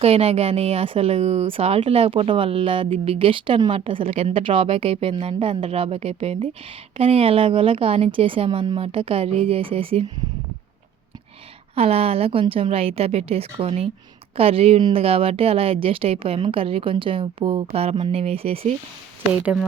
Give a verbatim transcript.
Cook అయినా గానీ అసలు సాల్ట్ లేకపోవడం వల్ల అది బిగ్గెస్ట్ అనమాట. అసలు ఎంత డ్రాబ్యాక్ అయిపోయిందంటే అంత డ్రాబ్యాక్ అయిపోయింది. కానీ ఎలాగోలా కానిచ్చేసామన్నమాట. కర్రీ చేసేసి అలా అలా కొంచెం రైతా పెట్టేసుకొని కర్రీ ఉంది కాబట్టి అలా అడ్జస్ట్ అయిపోయాము. కర్రీ కొంచెం ఉప్పు కారం అన్నీ వేసేసి చేయటం